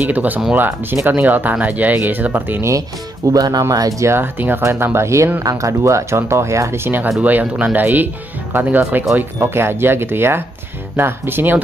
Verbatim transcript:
gitu ke semula. Di sini kalian tinggal tahan aja ya guys, seperti ini. Ubah nama aja, tinggal kalian tambahin angka dua. Contoh ya, di sini angka dua ya untuk nandai. Kalian tinggal klik oke aja gitu ya. Nah, di sini untuk